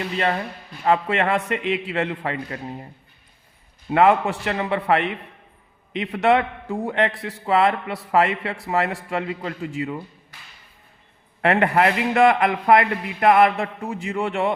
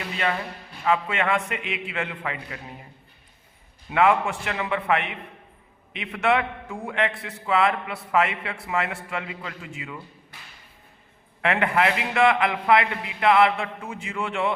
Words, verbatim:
दिया है, आपको यहाँ से ए की वैल्यू फाइंड करनी है। Now question number five, if the two x square plus five x minus twelve equal to zero and having the alpha and beta are the two zeros